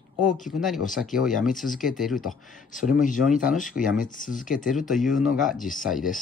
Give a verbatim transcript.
大きくなりお酒をやめ続けていると、それも非常に楽しくやめ続けているというのが実際です。